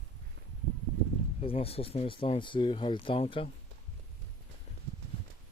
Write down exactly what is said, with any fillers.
Це у нас з насосної станції Гальтанка.